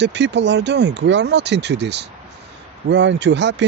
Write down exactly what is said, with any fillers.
the people are doing. We are not into this. We are into happiness.